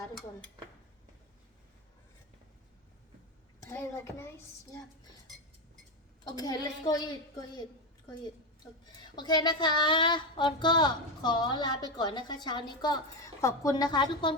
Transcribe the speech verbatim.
ทุกคน They look nice. Yeah. Okay, let's go eat. Go eat. Go eat. โอเคนะคะออนก็ขอลาไปก่อนนะคะเช้านี้ก็ขอบคุณนะคะทุกคน